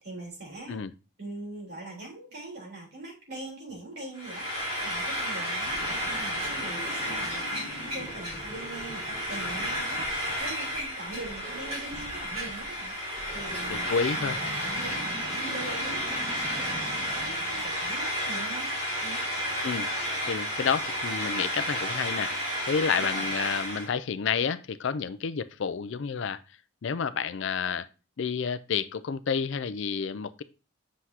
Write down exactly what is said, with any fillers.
thì mình sẽ, Ừm. ừm, gọi là, gắn cái, gọi là, cái mác đen, cái nhãn đen gì đó vào cái con đường đó để cho mà khi mà phía sau người ta vô tình người ta đi ngang thì mình hông có với những cái đoạn đường người ta đi đi ngang cái đoạn đường đó bạn, thì mình Cũng có ý ha. mình cảm giác là nó vô lý quá và nó sẽ ảnh hưởng nhiều hơn. Ừm. Ừm, thì cái đó thì, ừm, mình nghĩ cách này cũng hay nè. Với lại bằng, à, mình thấy hiện nay á, thì có những cái dịch vụ giống như là nếu mà bạn, à, đi, a, tiệc của công ty hay là gì một cái